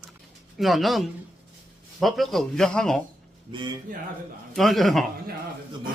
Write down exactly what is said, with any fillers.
야, 나는 밥 뺄까 언제 하노? 네. 니 하나 된다. 아, 그래요? 니 하나 된다.